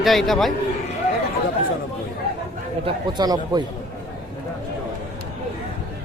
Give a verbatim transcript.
এটা এটা ভাই এটা পঁচানব্বই এটা পঁচানব্বই